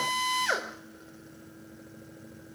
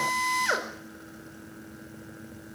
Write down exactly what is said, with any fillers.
(no speech)